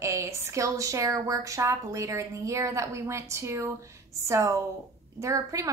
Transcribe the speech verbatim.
a Skillshare workshop later in the year that we went to. So they're pretty much